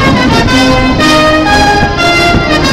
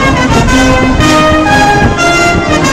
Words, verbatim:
(no speech)